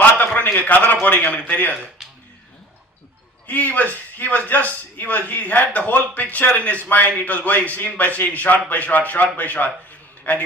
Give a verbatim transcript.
பார்த்தப்புறம் நீங்க கதற போறீங்க, எனக்கு தெரியாது. He was he was just he was he had the whole picture in his mind. It was going scene by scene, shot by shot, shot by shot.